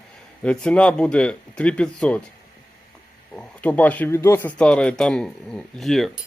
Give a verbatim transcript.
Ціна буде три тисячі п'ятсот. Хто бачив відоси старі, там є